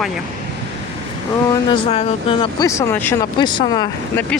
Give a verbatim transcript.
Ой, не знаю, тут не написано, чи написано. Написано.